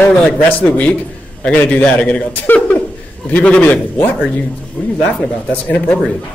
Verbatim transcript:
or like rest of the week, I'm going to do that. I'm going to go, and people are going to be like, what are you, what are you laughing about? That's inappropriate.